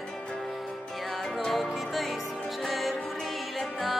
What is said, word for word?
Iar ochii tăi sunt cerurile tale.